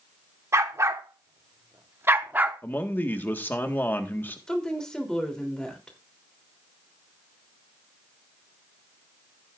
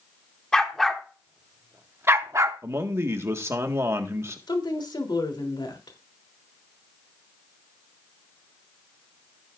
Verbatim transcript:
Among these was San Lan himself. Something simpler than that.